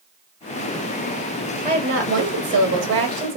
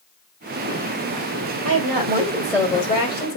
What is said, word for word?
I have not wanted syllables or actions